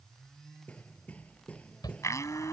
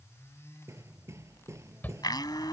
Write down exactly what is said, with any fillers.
(no speech)